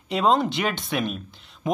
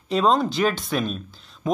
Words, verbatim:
এবং জেড শ্রেণী।